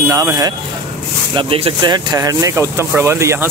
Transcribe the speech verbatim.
नाम है। आप देख सकते हैं ठहरने का उत्तम प्रबंध यहाँ